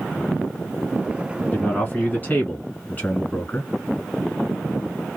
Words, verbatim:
Did not offer you the table, returned the broker.